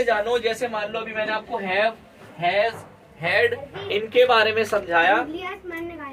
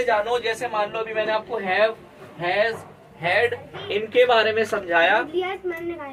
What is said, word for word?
जानो, जैसे मान लो अभी मैंने आपको हैव, हैज, हैड इनके बारे में समझाया।